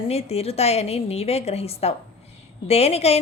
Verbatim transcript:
అన్నీ తీరుతాయని నీవే గ్రహిస్తావు. దేనికైనా